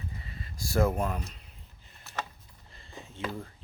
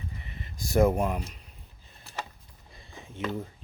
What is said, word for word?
So um, you